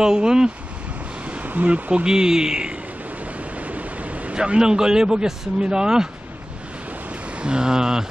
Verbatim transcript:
뜨거운 물고기 잡는 걸 해보겠습니다. 아.